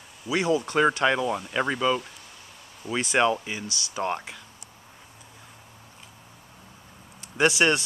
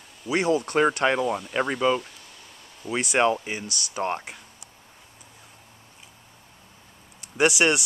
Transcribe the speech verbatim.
We hold clear title on every boat we sell in stock. This is